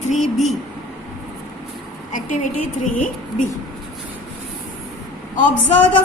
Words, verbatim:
three B. Activity three B. Observe the